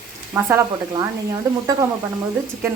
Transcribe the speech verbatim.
மசாலா போட்டுக்கலாம். நீங்கள் வந்து முட்டை குழம்பு பண்ணும்போது சிக்கன்